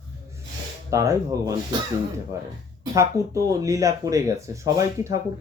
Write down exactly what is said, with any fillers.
তারাই ভগবানকে চিনতে পারে। ঠাকুর তো লীলা করে গেছে, সবাই কি ঠাকুর